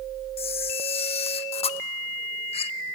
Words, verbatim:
(no speech)